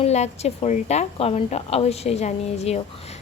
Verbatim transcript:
লাগছে ফুলটা কমেন্টে অবশ্যই জানিয়ে যেও।